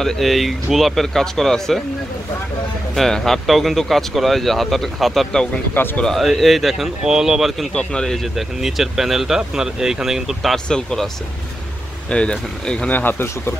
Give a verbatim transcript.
আর এই গোলাপের কাজ করা আছে, হ্যাঁ হাতটাও কিন্তু কাজ করা, এই যে হাতার হাতারটাও কিন্তু কাজ করা। এই দেখেন অল ওভার কিন্তু আপনার এই যে দেখেন নিচের প্যানেলটা আপনার এইখানে কিন্তু টার্সেল করা আছে, এই দেখেন এইখানে হাতের সুতোর